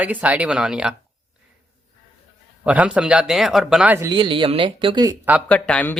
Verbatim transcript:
की साइडें बनानी है और हम समझाते हैं। और बना इसलिए ली हमने क्योंकि आपका टाइम भी